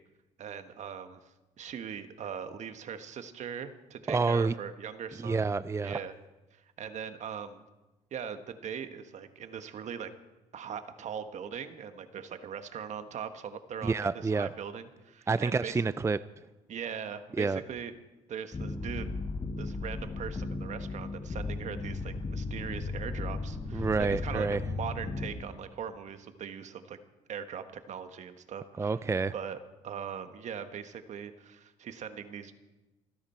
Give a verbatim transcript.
and um, she uh, leaves her sister to take care Oh, of y- her younger son. yeah, yeah. Yeah, and then um, yeah, the date is like in this really like high, tall building, and like there's like a restaurant on top, so they're on Yeah, this high yeah. building, I think and I've seen a basically, clip. yeah, Yeah. basically there's this dude, this random person in the restaurant that's sending her these like mysterious airdrops. It's like it's Right, kind of like a right. modern take on like horror movies with the use of like airdrop technology and stuff. Okay. But um yeah, basically she's sending these